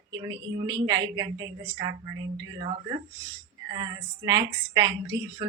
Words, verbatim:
Evening evening ಐದು ಗಂಟೆಯಿಂದ start ಮಾಡೀನಿ ರೀ ಲಾಗ್. ಸ್ನ್ಯಾಕ್ಸ್ ಟೈಮ್ ರೀ ಫುಲ್